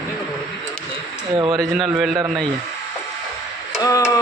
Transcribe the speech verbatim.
ये original welder नहीं है।